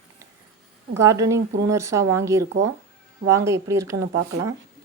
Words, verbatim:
Gardening ப்ரூனர்ஸாக வாங்கியிருக்கோம். வாங்க எப்படி இருக்குன்னு பார்க்கலாம்.